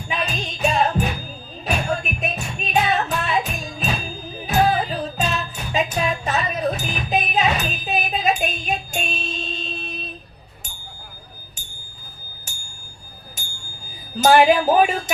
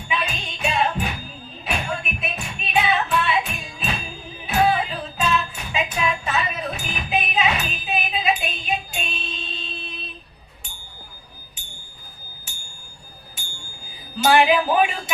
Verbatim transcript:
മരമോടു